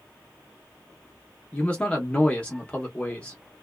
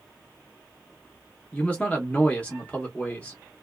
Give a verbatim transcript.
You must not annoy us in the public ways.